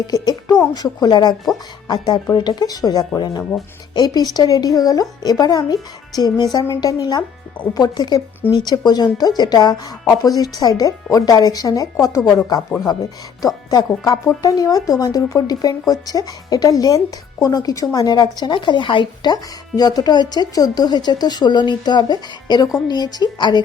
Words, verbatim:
একটু অংশ খোলা রাখবো আর তারপর এটাকে সোজা করে নেব। এই পিসটা রেডি হয়ে গেল। এবারে আমি যে মেজারমেন্টটা নিলাম উপর থেকে নিচে পর্যন্ত, যেটা অপোজিট সাইডের ওর ডাইরেকশানে কত বড় কাপড় হবে। তো দেখো কাপড়টা নেওয়া তোমাদের উপর ডিপেন্ড করছে। এটা লেন্থ কোনো কিছু মানে রাখছে না, খালি হাইটটা যতটা হচ্ছে চোদ্দো হয়েছে তো ষোলো নিতে হবে, এরকম নিয়েছি। আর